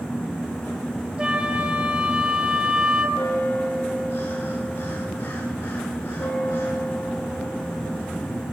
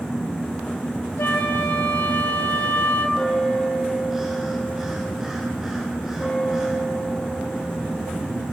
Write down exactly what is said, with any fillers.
(no speech)